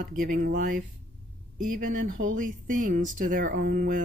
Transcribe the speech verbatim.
not giving life, even in holy things, to their own will.